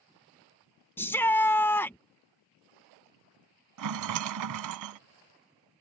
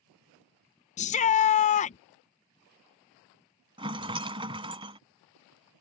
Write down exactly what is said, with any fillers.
Shit!